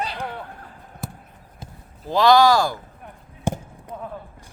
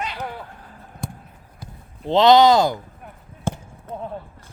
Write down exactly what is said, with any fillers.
와우.